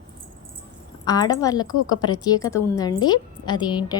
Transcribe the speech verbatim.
ఆడవాళ్ళకు ఒక ప్రత్యేకత ఉందండి. అదేంటంటే